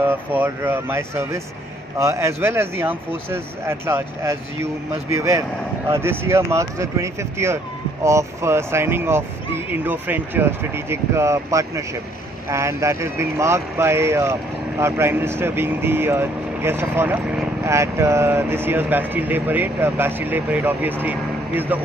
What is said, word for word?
uh, for uh, my service uh, as well as the armed forces at large. As you must be aware, uh, this year marks the twenty-fifth year of uh, signing of the Indo-French uh, strategic uh, partnership, and that has been marked by uh, our Prime Minister being the uh, guest of honor at uh, this year's Bastille Day Parade. Uh, Bastille Day Parade obviously is the